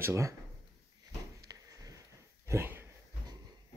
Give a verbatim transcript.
Acaba?